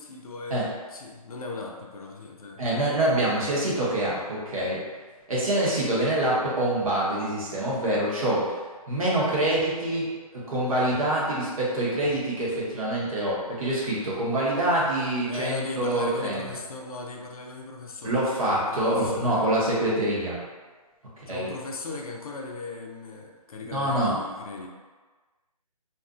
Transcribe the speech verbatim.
Sito Eh. è sì, non è un'app però, sì, è vero. Eh, noi, noi abbiamo sia sito che app, ok? E sia nel sito che nell'app ho un bug di sistema, ovvero ho meno crediti convalidati rispetto ai crediti che effettivamente ho, perché c'è scritto convalidati Eh, devi parlare con il centotrenta. professore, no, devi parlare con il professore. L'ho fatto, no, con la segreteria. Ok. C'è un professore che ancora deve mm, caricare No, i no, crediti.